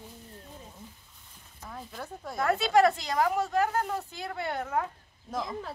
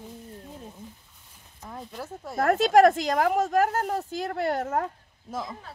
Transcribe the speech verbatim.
Sí. Miren. Ay, pero eso todavía. Nancy, pero si llevamos verde no sirve, ¿verdad? No.